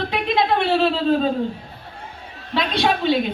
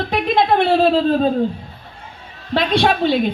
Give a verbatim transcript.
প্রত্যেকদিন একটা বাকি সব ভুলে গেছে।